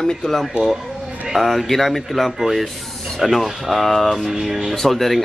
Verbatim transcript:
Ginamit ko lang po, uh, ginamit ko lang po is ano, um, soldering